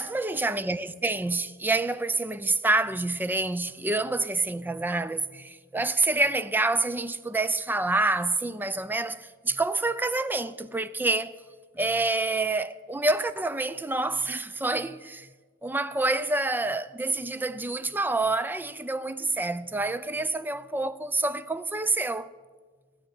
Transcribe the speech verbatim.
Como a gente é amiga recente e ainda por cima de estados diferentes e ambas recém-casadas, eu acho que seria legal se a gente pudesse falar, assim, mais ou menos, de como foi o casamento, porque é, o meu casamento, nossa, foi uma coisa decidida de última hora e que deu muito certo. Aí eu queria saber um pouco sobre como foi o seu.